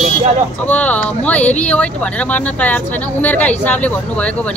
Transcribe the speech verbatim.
अब म heavy wait भनेर मान्न तयार छैन, उमेरका हिसाबले भन्नुभएको भने